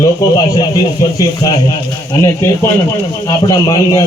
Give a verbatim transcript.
લોકો પાસેથી ઉપરથી થાય અને તે પણ આપણા માન્ય